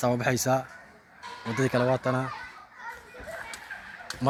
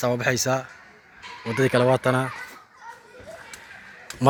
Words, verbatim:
taa baxaysaa waddadii kale waa tanaa